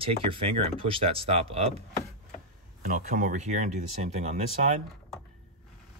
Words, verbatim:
take your finger and push that stop up. And I'll come over here and do the same thing on this side.